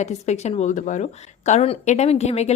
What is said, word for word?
satisfaction বলতে পারো, কারণ এটা আমি ঘেমে গেলে